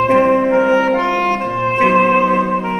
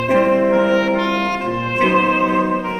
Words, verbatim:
(no speech)